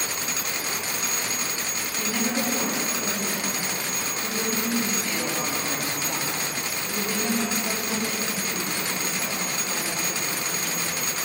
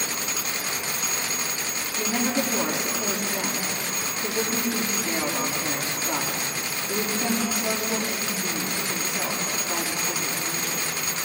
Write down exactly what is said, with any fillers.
Remember the door closes in. The wooden key failed on the next stop. It would become a social inconvenience for himself.